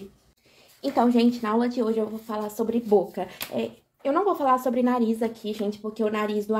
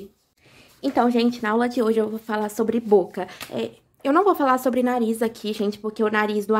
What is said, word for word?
Então, gente, na aula de hoje eu vou falar sobre boca. É, eu não vou falar sobre nariz aqui, gente, porque o nariz do